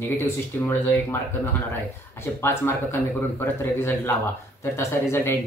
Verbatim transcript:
Negative सिस्टीममुळे जो एक mark कमी होणार आहे, असे पाच मार्क कमी करून परत रिझल्ट लावा. तर तसा रिझल्ट